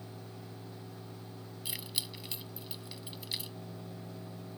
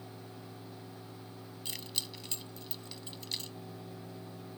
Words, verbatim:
(no speech)